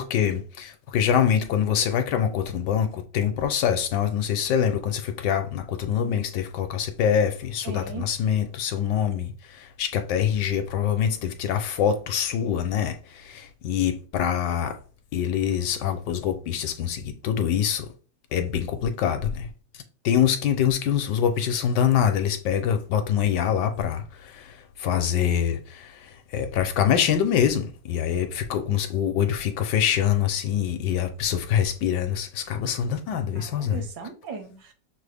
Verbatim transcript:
Porque, porque geralmente quando você vai criar uma conta no banco, tem um processo, né? Eu não sei se você lembra, quando você foi criar na conta do Nubank, você teve que colocar o C P F, sua data de Sim. nascimento, seu nome, acho que até R G, provavelmente você teve que tirar foto sua, né? E pra eles, os golpistas conseguir tudo isso, é bem complicado, né? Tem uns que, tem uns, que os, os golpistas são danados, eles pegam, botam uma I A lá pra fazer, é, pra ficar mexendo mesmo. E aí fica, como se o olho fica fechando assim e, e a pessoa fica respirando. Os cabas são danados, eles são Eles são mesmo.